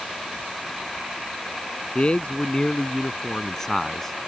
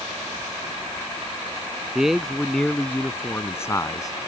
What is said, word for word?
The eggs were nearly uniform in size,